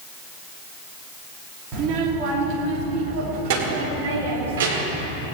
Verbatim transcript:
No one